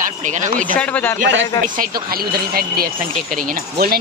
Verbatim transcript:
पड़ेगा ना, इस साइड बाजार पड़ेगा, इस साइड तो खाली, उधर की साइड डायरेक्शन चेक करेंगे ना, बोलना